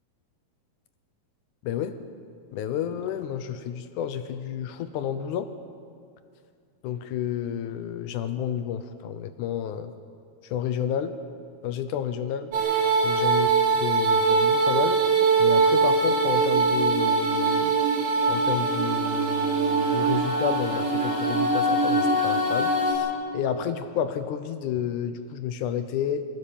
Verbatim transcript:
Ben ouais, ben ouais, ouais, ouais. Moi je fais du sport, j'ai fait du foot pendant douze ans. Donc euh, j'ai un bon niveau en foot, hein, honnêtement. euh, je suis en régional. Enfin, j'étais en régional. Donc j'ai un niveau, euh, j'ai un niveau pas mal. Mais après, par contre, en termes de, en termes de, de résultats, bon, on a fait quelques résultats sympas, mais c'était pas incroyable. Et après, du coup, après Covid, euh, du coup, je me suis arrêté.